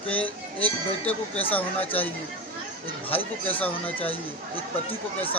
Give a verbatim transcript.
कि एक बेटे को कैसा होना चाहिए, एक भाई को कैसा होना चाहिए, एक पति को कैसा